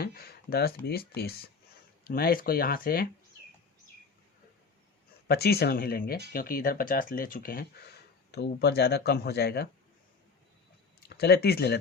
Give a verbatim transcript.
दस बीस तीस। मैं इसको यहाँ से पच्चीस एम एम ही लेंगे क्योंकि इधर पचास ले चुके हैं तो ऊपर ज़्यादा कम हो जाएगा। चले तीस ले लेते